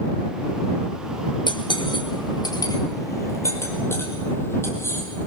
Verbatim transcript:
(no speech)